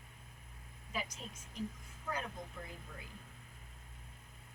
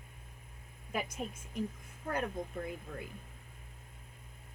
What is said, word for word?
that takes incredible bravery.